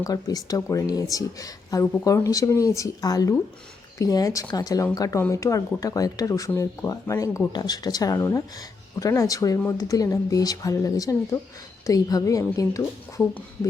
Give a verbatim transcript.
লঙ্কার পেস্টটাও করে নিয়েছি। আর উপকরণ হিসেবে নিয়েছি আলু, পেঁয়াজ, কাঁচা লঙ্কা, টমেটো আর গোটা কয়েকটা রসুনের কোয়া, মানে গোটা, সেটা ছাড়ানো না। ওটা না ঝোলের মধ্যে দিলে না বেশ ভালো লাগে, জানো তো। তো এইভাবেই আমি কিন্তু খুব